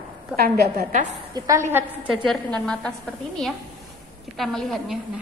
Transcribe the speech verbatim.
tanda batas, kita lihat sejajar dengan mata seperti ini ya. Kita melihatnya. Nah,